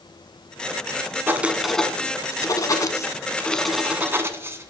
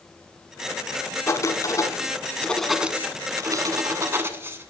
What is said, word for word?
(no speech)